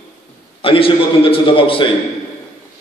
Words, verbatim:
a nie żeby o tym decydował Sejm.